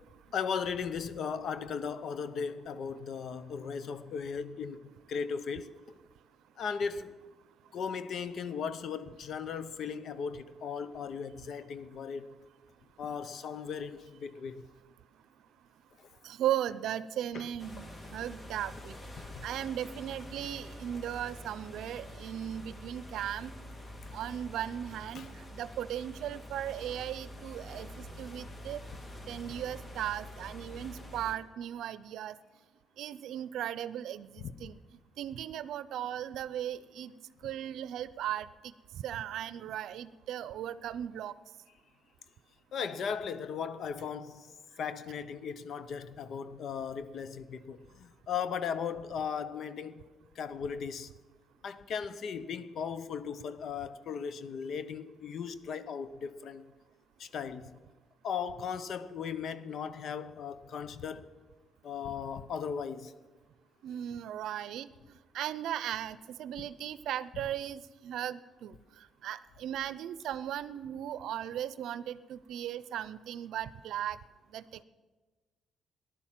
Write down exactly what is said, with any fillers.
I was reading this uh, article the other day about the rise of A I in creative fields, and it's got me thinking, what's your general feeling about it all? Are you exciting, worried, or somewhere in between? Oh, that's an hug topic. I am definitely in the somewhere in between camp. On one hand, the potential for A I to assist with tedious tasks and even spark new ideas is incredible existing. Thinking about all the way it could help artists and write uh, overcome blocks. Uh, exactly, that's what I found fascinating. It's not just about uh, replacing people, uh, but about uh, augmenting capabilities. I can see being powerful too for uh, exploration, letting you try out different styles or concept we might not have uh, considered uh, otherwise. Mm, right. And the accessibility factor is hug too. Uh, imagine someone who always wanted to create something but lacked the tech